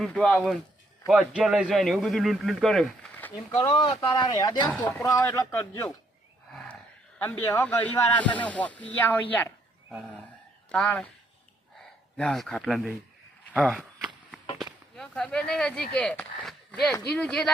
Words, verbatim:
લૂંટવા આવું પહોંચ્યો લઈ જાય ને એવું બધું લૂંટ લૂંટ કરે એમ કરો તારા રહ્યા દે છોકરો આવે એટલે કરજો આમ બેહો ઘડી વાર તમે હોકી ગયા હોય યાર હા તાણે જા ખાટલા દે હા ખબર નહીં હજી કે બે જીનું જે